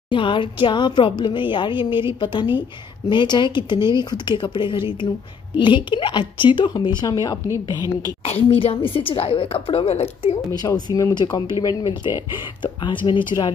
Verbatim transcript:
यार क्या प्रॉब्लम है यार, ये मेरी पता नहीं, मैं चाहे कितने भी खुद के कपड़े खरीद लूं लेकिन अच्छी तो हमेशा मैं अपनी बहन की अलमीरा में से चुराए हुए कपड़ों में लगती हूँ। हमेशा उसी में मुझे कॉम्प्लीमेंट मिलते हैं, तो आज मैंने चुरा